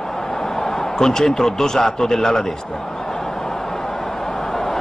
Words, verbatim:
Con centro dosato dell'ala destra.